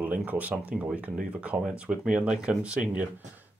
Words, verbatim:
link or something, or you can leave a comments with me and they can sing you